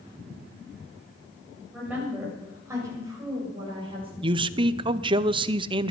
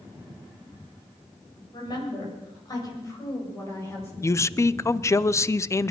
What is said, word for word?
Remember, I can prove what I have. You speak of jealousies and